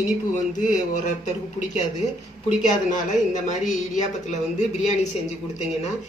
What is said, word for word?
இனிப்பு வந்து ஒருத்தருக்கு பிடிக்காது பிடிக்காதனால இந்த மாதிரி இடியாப்பத்தில் வந்து பிரியாணி செஞ்சு கொடுத்தீங்கன்னா